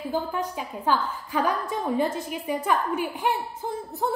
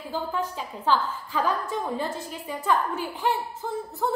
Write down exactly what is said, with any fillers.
그거부터 시작해서 가방 좀 올려주시겠어요? 자, 우리 핸, 손, 손